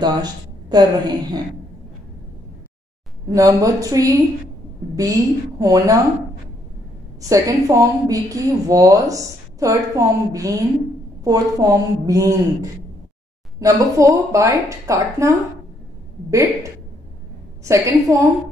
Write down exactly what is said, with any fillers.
बर्दाश्त कर रहे हैं। नंबर थ्री, बी होना, सेकेंड फॉर्म बी की was, third form been, fourth form being. Number four, bite काटना, बिट, सेकेंड फॉर्म